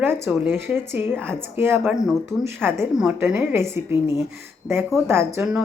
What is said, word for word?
আমরা চলে এসেছি আজকে আবার নতুন স্বাদের মটনের রেসিপি নিয়ে। দেখো তার জন্য